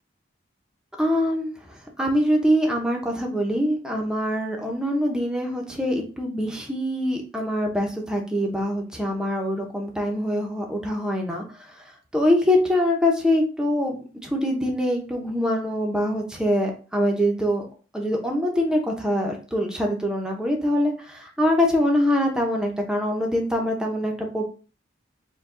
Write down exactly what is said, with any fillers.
আম আমি যদি আমার কথা বলি, আমার অন্যান্য দিনে হচ্ছে একটু বেশি আমার ব্যস্ত থাকি বা হচ্ছে আমার ওইরকম টাইম হয়ে হ ওঠা হয় না। তো ওই ক্ষেত্রে আমার কাছে একটু ছুটির দিনে একটু ঘুমানো বা হচ্ছে আমি যদি তো যদি অন্য দিনের কথা তুল সাথে তুলনা করি তাহলে আমার কাছে মনে হয় না তেমন একটা। কারণ অন্যদিন তো আমরা তেমন একটা প